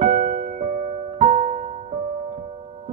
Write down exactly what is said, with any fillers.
(no speech)